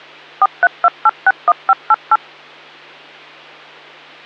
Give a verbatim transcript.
(no speech)